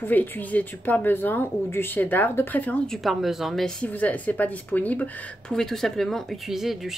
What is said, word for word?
Vous pouvez utiliser du parmesan ou du cheddar, de préférence du parmesan, mais si vous c'est pas disponible, vous pouvez tout simplement utiliser du